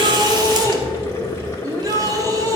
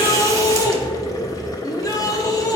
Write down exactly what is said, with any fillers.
(no speech)